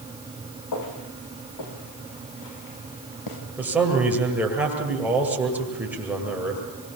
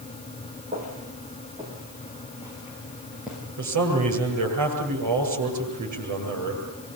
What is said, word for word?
For some reason, there have to be all sorts of creatures on the earth.